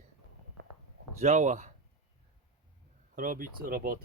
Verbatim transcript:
Działa. Robić robotę.